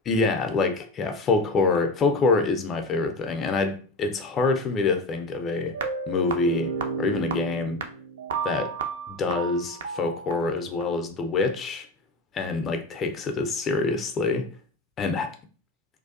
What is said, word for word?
Yeah, like, yeah, folk horror folk horror is my favorite thing, and I it's hard for me to think of a movie or even a game that does folk horror as well as The Witch and like takes it as seriously and